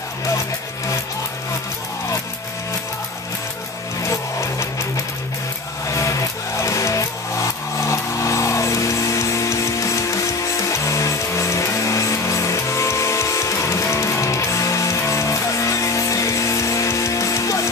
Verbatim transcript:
(no speech)